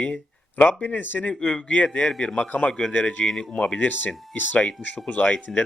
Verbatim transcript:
Rabbinin seni övgüye değer bir makama göndereceğini umabilirsin. İsra yetmiş dokuz ayetinde